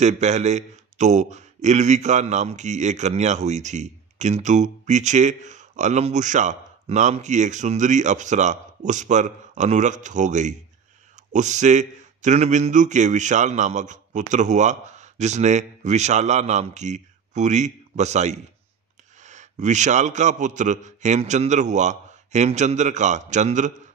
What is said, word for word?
हफ्ते पहले तो इल्विका नाम की एक कन्या हुई थी, किंतु पीछे अलम्बुशा नाम की एक सुंदरी अप्सरा उस पर अनुरक्त हो गई। उससे तृणबिंदु के विशाल नामक पुत्र हुआ, जिसने विशाला नाम की पुरी बसाई। विशाल का पुत्र हेमचंद्र हुआ, हेमचंद्र का चंद्र